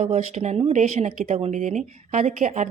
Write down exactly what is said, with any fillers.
ಆಗುವಷ್ಟು ನಾನು ರೇಷನ್ ಅಕ್ಕಿ ತಗೊಂಡಿದ್ದೀನಿ. ಅದಕ್ಕೆ ಅರ್ಧ